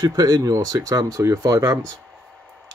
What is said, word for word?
you put in your six amps or your five amps,